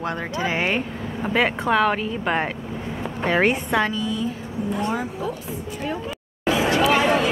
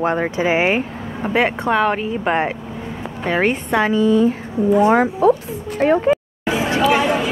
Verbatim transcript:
Weather today, a bit cloudy, but very sunny, warm. Oops, are you okay? Oh, I don't